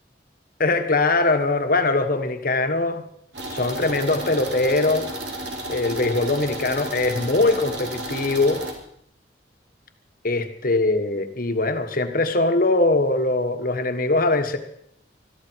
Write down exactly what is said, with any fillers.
Eh, claro, no, no, bueno, los dominicanos son tremendos peloteros. El béisbol dominicano es muy competitivo. Este, y bueno, siempre son lo- lo- los enemigos a vencer.